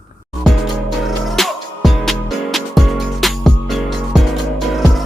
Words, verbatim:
(no speech)